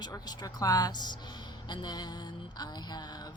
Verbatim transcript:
orchestra class, and then I have